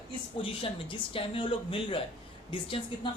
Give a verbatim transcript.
इस पोजीशन में जिस टाइम में वो लोग मिल रहा है, डिस्टेंस कितना